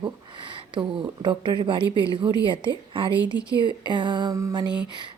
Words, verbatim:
তো ডক্টরের বাড়ি বেলঘরিয়াতে। আর এইদিকে মানে